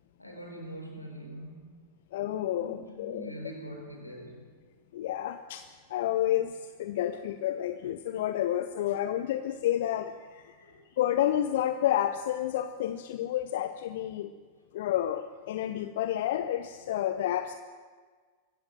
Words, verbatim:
I got emotional, you know. Oh, okay. You really got me there. Yeah, I always get people like this and whatever. So I wanted to say that boredom is not the absence of things to do. It's actually uh, in a deeper layer. It's uh, the absence